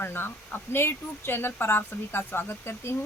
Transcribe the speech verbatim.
प्रणाम। अपने YouTube channel पर आप सभी का स्वागत करती हूँ।